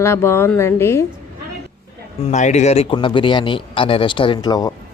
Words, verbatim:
చాలా బాగుందండి. నాయుడు గారి కుండ బిర్యానీ అనే రెస్టారెంట్లో